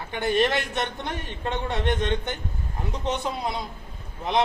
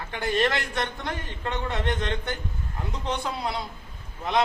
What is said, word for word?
అక్కడ ఏవైతే జరుగుతున్నాయి ఇక్కడ కూడా అవే జరుగుతాయి. అందుకోసం మనం వల